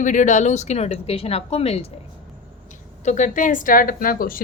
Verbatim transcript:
Video डालूँ उसकी notification आपको मिल जाए। तो करते हैं स्टार्ट अपना क्वेश्चन